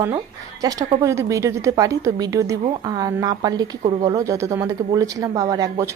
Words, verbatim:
চেষ্টা করবো যদি ভিডিও দিতে পারি তো ভিডিও দিব, আর না পারলে কি করবো বলো, যত তোমাদেরকে বলেছিলাম বাবার এক বছর